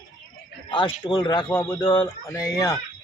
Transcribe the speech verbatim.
આ સ્ટોલ રાખવા બદલ અને અહીંયા